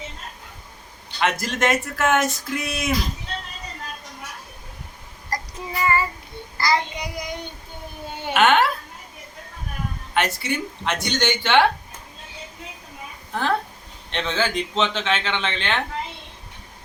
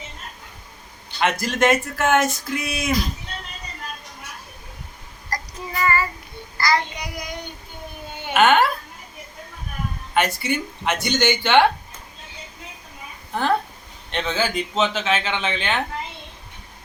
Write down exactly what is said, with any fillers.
आजीला द्यायचं का आईस्क्रीम? आ आईस्क्रीम आजीला द्यायचा? हा हे बघा दीपू आता काय करायला लागल्या,